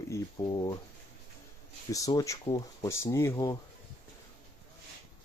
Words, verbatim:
і по пісочку, по снігу.